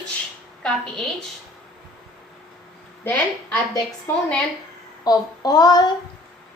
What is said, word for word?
H, copy H. Then add the exponent of all